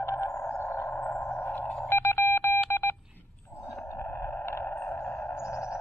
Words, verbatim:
(no speech)